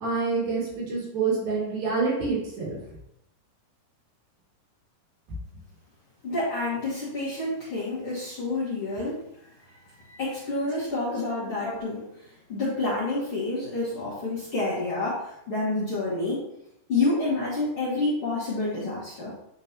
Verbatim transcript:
I guess which is worse than reality itself. The anticipation thing is so real. Explorers talk about that too. The planning phase is often scarier than the journey. You imagine every possible disaster.